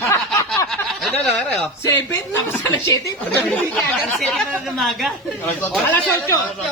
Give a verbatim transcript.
Ano na, ano yun? Seven, tapos alas siyete. Hindi ka agad, seven na namaga. Alas otso.